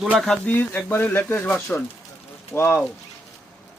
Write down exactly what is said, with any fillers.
তুলা খাদির একবারে লেটেস্ট ভার্সন। ওয়াও,